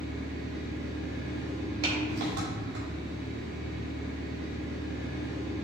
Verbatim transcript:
(no speech)